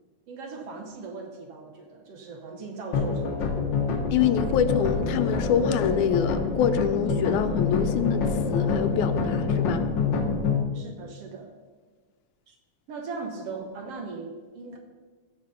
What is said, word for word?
应该是环境的问题吧，我觉得就是环境造就的。因为你会从他们说话的那个过程中学到很多新的词，还有表达，是吧？是的，是的。那这样子的话，那你应该。